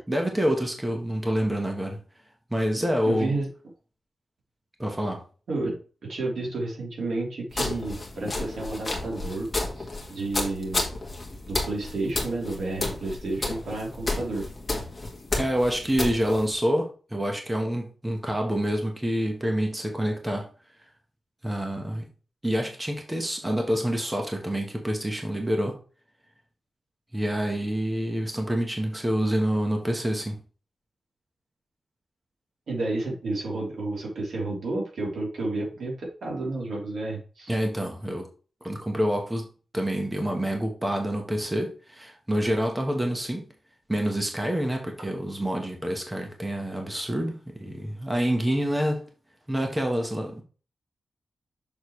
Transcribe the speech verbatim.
Deve ter outros que eu não tô lembrando agora. Mas é, Eu o. vi, Pra falar. eu, eu tinha visto recentemente que parece ser um adaptador de, do PlayStation, né? Do V R do PlayStation para computador. É, eu acho que já lançou. Eu acho que é um, um cabo mesmo que permite você conectar. Ah, e acho que tinha que ter s- adaptação de software também, que o PlayStation liberou. E aí eles estão permitindo que você use no, no P C, sim. E daí cê- e o seu, ro- o seu P C rodou, porque eu- pelo que eu vi é meio pesado nos jogos V R. É, então, eu quando comprei o óculos também dei uma mega upada no P C. No geral tá rodando sim. Menos Skyrim, né? Porque os mods pra Skyrim que tem é absurdo. E a engine, né? Não é aquelas lá.